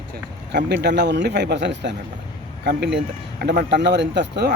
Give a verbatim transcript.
Company turn over నుండి five percent ఇస్తాను అన్నమాట. కంపెనీ ఎంత అంటే మన టర్న్ ఓవర్ ఎంత వస్తుందో